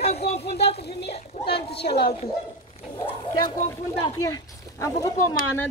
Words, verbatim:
Am confundat cu femeia, cu tantul celălalt. Te-am confundat, ia. Am făcut pomană.